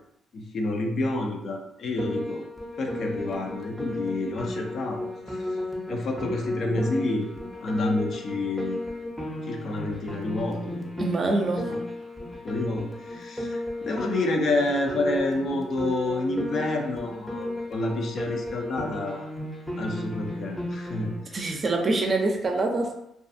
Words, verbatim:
Vicino all'Inbionda e io dico: "Perché privarmene?" Quindi ho accettato e ho fatto questi tre mesi lì, andandoci circa una ventina di volte, Bello. insomma, quello devo dire che fare nuoto in inverno con la piscina riscaldata ha il suo perché. Sì, se la piscina è riscaldata s